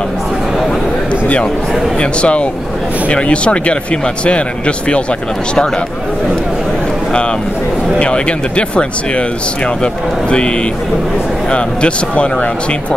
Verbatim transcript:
You know, and so, you know, you sort of get a few months in and it just feels like another startup. Um, you know, again, the difference is, you know, the, the um, discipline around team formation